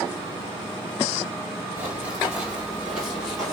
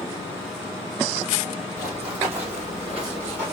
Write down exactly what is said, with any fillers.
(no speech)